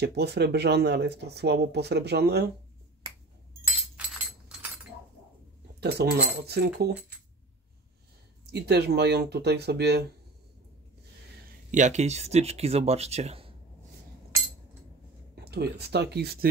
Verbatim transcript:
posrebrzane, ale jest to słabo posrebrzane. Te są na ocynku i też mają tutaj sobie jakieś styczki, zobaczcie. Tu jest taki styk.